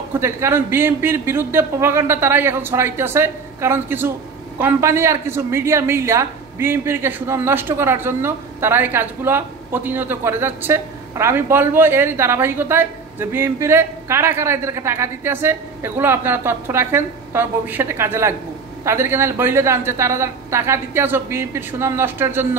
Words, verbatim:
পক্ষ থেকে, কারণ বিএনপির বিরুদ্ধে প্রোপাগান্ডা তারাই এখন ছড়াইতেছে। কারণ কিছু কোম্পানি আর কিছু মিডিয়া মিলা বিএনপিকে সুনাম নষ্ট করার জন্য তারা এই কাজগুলো প্রতিনিয়ত করে যাচ্ছে। আর আমি বলবো এরই ধারাবাহিকতায় যে বিএনপিরে কারা কারা এদেরকে টাকা দিতে আছে এগুলো আপনারা তথ্য রাখেন, তার ভবিষ্যতে কাজে লাগবে। তাদেরকে নাহলে বইলে দেন যে তারা টাকা দিতে আসো বিএনপির সুনাম নষ্টের জন্য।